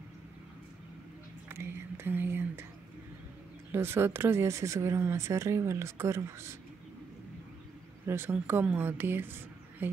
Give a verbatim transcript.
Ahí andan, ahí andan. Los otros ya se subieron más arriba, los cuervos. Pero son como diez.